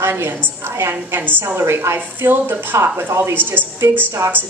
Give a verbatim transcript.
onions and, and celery. I filled the pot with all these just big stalks of